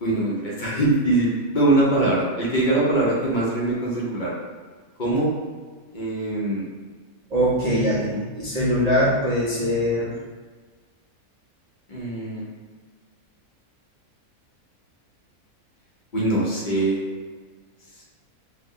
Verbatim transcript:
Uy, no, mentiras, está difícil. No, una palabra. El que diga la palabra que más rime con celular. ¿Cómo? Em, Ok, Ali. Celular puede ser mm, uy, no sé.